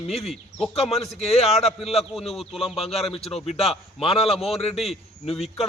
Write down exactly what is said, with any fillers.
మీది ఒక్క మనిషికి ఏ ఆడపిల్లకు నువ్వు తులం బంగారం ఇచ్చినావు బిడ్డ మానాల మోహన్ రెడ్డి నువ్వు ఇక్కడ